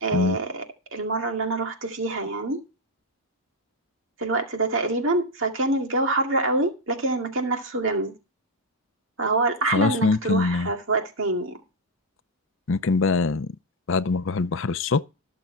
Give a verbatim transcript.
إمم. آآ المَرّة اللي أنا رُحت فيها يعني. في الوقت ده تقريبًا، فكان الجو حَر أوي، لكن المكان نَفْسه جميل. فهو الأحلى خلاص إنّك ممكن تروح في وقت تاني يعني. ممكن بقى بعد ما نروح البحر الصبح